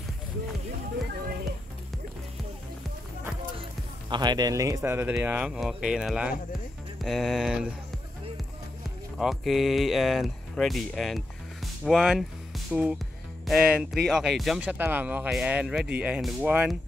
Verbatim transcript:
Okay, then lingis na dali na. Okay na lang. And okay, and ready. And one, two, and three. Okay, jump shot na ma'am. Okay, and ready. And one,